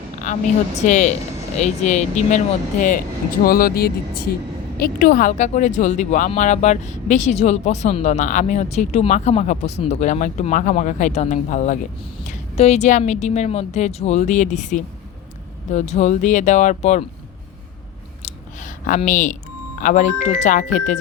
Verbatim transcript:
আমি হচ্ছে এই যে ডিমের মধ্যে ঝোলও দিয়ে দিচ্ছি, একটু হালকা করে ঝোল দিব। আমার আবার বেশি ঝোল পছন্দ না, আমি হচ্ছে একটু মাখা মাখা পছন্দ করি, আমার একটু মাখা মাখা খাইতে অনেক ভালো লাগে। তো এই যে আমি ডিমের মধ্যে ঝোল দিয়ে দিছি। তো ঝোল দিয়ে দেওয়ার পর আমি আবার একটু চা খেতে